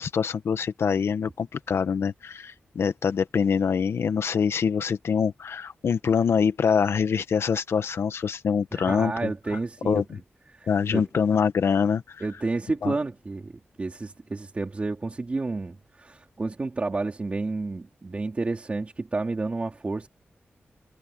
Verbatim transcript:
A situação que você tá aí é meio complicado, né? É, tá dependendo aí. Eu não sei se você tem um, um plano aí para reverter essa situação, se você tem um Ah, eu trampo tenho sim, ou rapaz. tá Eu, juntando uma grana. eu tenho esse plano que, que esses, esses tempos aí eu consegui um, consegui um trabalho assim bem, bem interessante que tá me dando uma força.